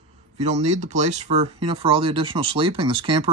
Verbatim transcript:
if you don't need the place for, you know, for all the additional sleeping. This camper